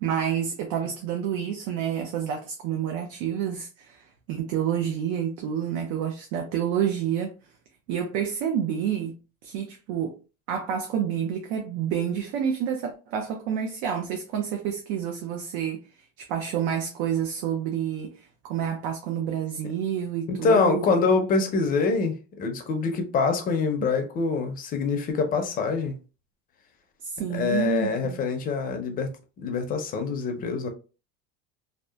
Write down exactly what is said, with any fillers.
Mas eu tava estudando isso, né? Essas datas comemorativas em teologia e tudo, né? Que eu gosto de estudar teologia. E eu percebi que, tipo, a Páscoa bíblica é bem diferente dessa Páscoa comercial. Não sei se quando você pesquisou, se você, tipo, achou mais coisas sobre como é a Páscoa no Brasil e Então, tudo. quando eu pesquisei, eu descobri que Páscoa em hebraico significa passagem. É Sim. referente à liber- libertação dos hebreus.